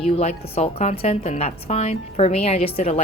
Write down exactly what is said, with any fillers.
you like the salt content, then that's fine. For me, I just did a light